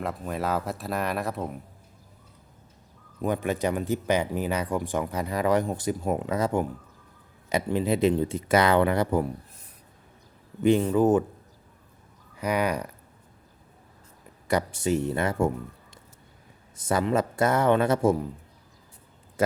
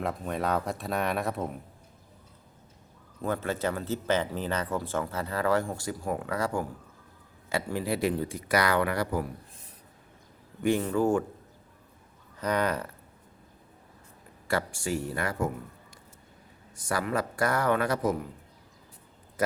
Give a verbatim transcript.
สำหรับหวยลาวพัฒนานะครับผมงวดประจำวันที่แปดมีนาคมสองพันห้าร้อยหกสิบหกนะครับผมแอดมินให้เด่นอยู่ที่เก้านะครับผมวิ่งรูดห้ากับสี่นะครับผมสำหรับเก้านะครับผม